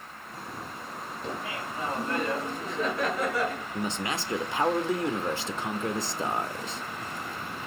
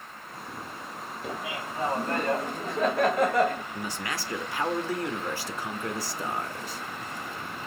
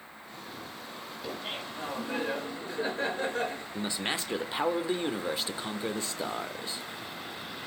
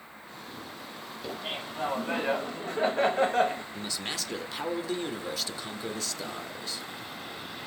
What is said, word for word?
We must master the power of the universe to conquer the stars.